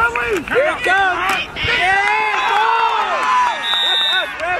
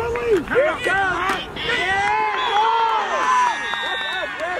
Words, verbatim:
Here it goes!